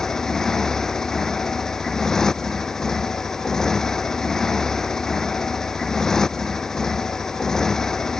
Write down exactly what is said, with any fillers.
(no speech)